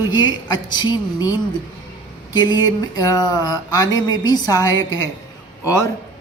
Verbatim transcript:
तो ये अच्छी नींद के लिए आने में भी सहायक है और